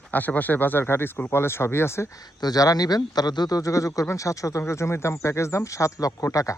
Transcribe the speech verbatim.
আশেপাশে বাজারঘাট school college সবই আছে। তো যারা নেবেন তারা দ্রুত যোগাযোগ করবেন। সাত শতাংশ জমির দাম প্যাকেজ দাম সাত লক্ষ টাকা।